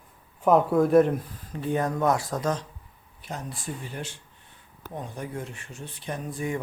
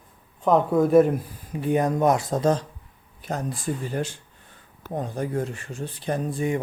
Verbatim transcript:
Farkı öderim diyen varsa da kendisi bilir. Onu da görüşürüz. Kendinize iyi bakın.